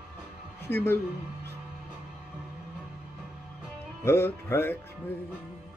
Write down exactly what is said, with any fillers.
She moves, attracts me.